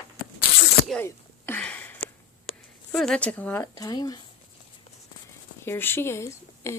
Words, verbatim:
Guys. Oh, that took a lot of time. Here she is. And